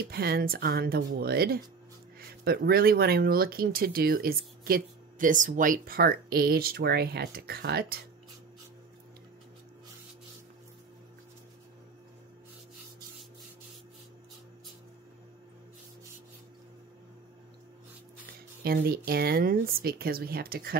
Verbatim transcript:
depends on the wood, but really what I'm looking to do is get this white part aged where I had to cut. And the ends, because we have to cut